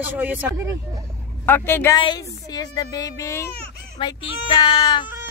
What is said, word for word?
Show you some. Okay guys, here's the baby, my tita.